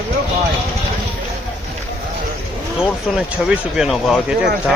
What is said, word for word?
સોળસો ને છવ્વીસ રૂપિયાનો ભાવ છે.